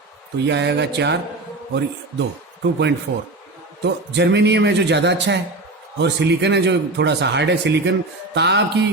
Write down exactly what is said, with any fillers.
तो ये आएगा चार और दो, टू पॉइंट फोर। तो जर्मेनियम है जो ज़्यादा अच्छा है और सिलिकॉन है जो थोड़ा सा हार्ड है। सिलिकॉन ताप की